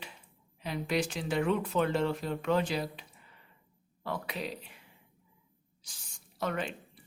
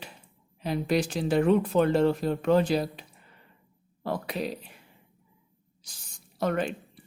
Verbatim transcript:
and paste in the root folder of your project. Okay, all right.